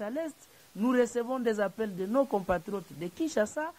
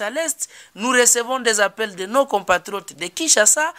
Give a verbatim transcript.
à l'Est, nous recevons des appels de nos compatriotes de Kinshasa